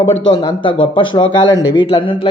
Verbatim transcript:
పడుతోంది. అంత గొప్ప శ్లోకాలండి వీటిలన్నింటిలో